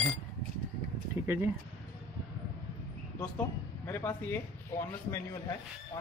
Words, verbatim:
ठीक है जी दोस्तों, मेरे पास ये ऑनर्स मैनुअल है।